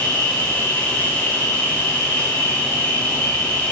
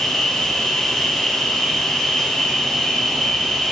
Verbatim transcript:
(no speech)